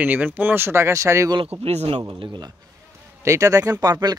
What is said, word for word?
নেবেন পনেরোশো টাকার শাড়িগুলো খুব রিজনেবল এগুলো। তো এটা দেখেন পার্পেল